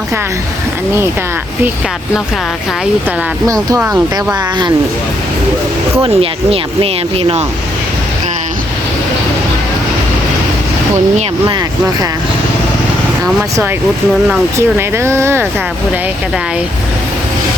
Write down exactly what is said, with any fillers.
ค่ะอันนี้ก็พี่กัดเนาะค่ะขายอยู่ตลาดเมืองท่องแต่ว่าหันคนอยากเงียบแน่พี่น้องค่ะคนเงียบมากเนาะค่ะเอามาซอยอุดหนุนน้องคิวในเด้อค่ะผู้ใดก็ได้